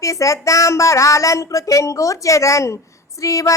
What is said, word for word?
శ్రద్ధాంబరాలన్ Kritin గూర్చెదన్ శ్రీవ